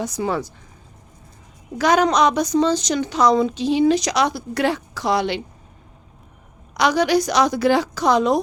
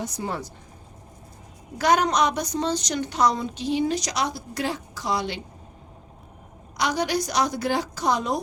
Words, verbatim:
منٛز گرم آبس منٛز چھُنہٕ تھاوُن کِہیٖنۍ نہ چھِ اتھ گرٛٮ۪کھ کھالٕنۍ اگر أسۍ اتھ گرٛٮ۪کھ کھالو